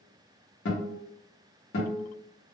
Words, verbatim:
(no speech)